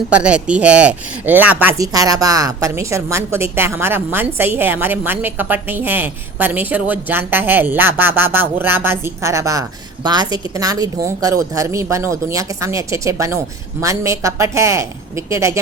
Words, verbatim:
पर रहती है। ला बाजी खराबा, परमेश्वर मन को देखता है, हमारा मन सही है, हमारे मन में कपट नहीं है, परमेश्वर वो जानता है। ला बा बा बा हुर्रा बाजी खराबा, बाहर से कितना भी ढोंग करो, धर्मी बनो, दुनिया के सामने अच्छे अच्छे बनो, मन में कपट है, विकेट एजेंट